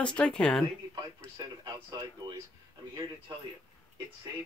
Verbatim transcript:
Best I can. ninety-five percent of outside noise, I'm here to tell you, it saves